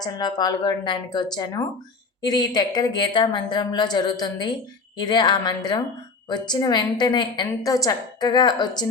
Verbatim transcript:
లో పాల్గొనడానికి వచ్చాను. ఇది టెక్కలి గీతా మందిరంలో జరుగుతుంది. ఇదే ఆ మందిరం. వచ్చిన వెంటనే ఎంతో చక్కగా వచ్చిన